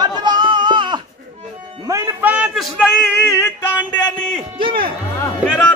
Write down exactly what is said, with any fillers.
मैंने पैंतीस टांडे नी मेरा